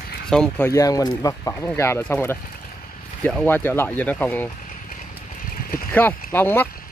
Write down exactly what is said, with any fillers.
Sau một thời gian mình vặt vả con gà là xong rồi đây. Chở qua chở lại giờ nó còn thịt không, long mắt.